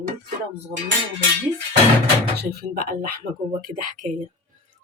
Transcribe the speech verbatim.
كده وصغننين ولذيذ. شايفين بقى اللحمه جوه كده حكايه.